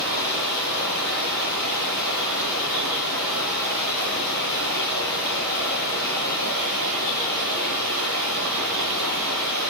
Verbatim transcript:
(no speech)